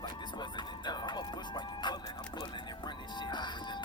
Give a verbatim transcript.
Like this wasn't enough. I'ma push while you pulling. I'm pulling and running shit.